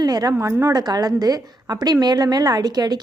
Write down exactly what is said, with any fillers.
நேரம் மண்ணோட கலந்து அப்படி மேலே மேலே அடிக்க அடிக்க